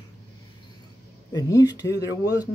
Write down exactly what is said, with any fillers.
And used to, there was